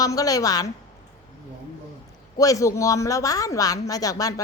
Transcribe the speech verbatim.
งอมก็เลยหวานกล้วยสุกงอมแล้วหวานหวานมาจากบ้าน